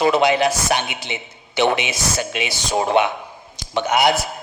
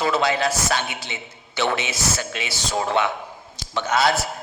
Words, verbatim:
सोडवायला सांगितलेत तेवढे सगळे सोडवा. मग आज